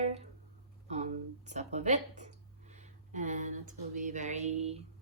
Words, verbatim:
on top of it, and it will be very